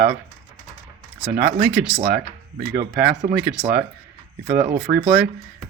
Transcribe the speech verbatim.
have, so not linkage slack, but you go path to linkage slack, you feel that little free play,